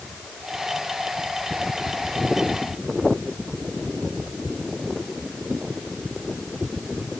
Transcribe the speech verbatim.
(no speech)